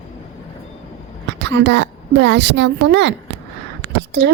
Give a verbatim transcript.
정답을 아시는 분은 댓글을